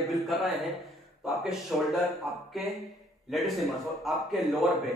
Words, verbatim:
build कर रहे हैं तो आपके शोल्डर, आपके लेटेसिमस और आपके लोअर बैक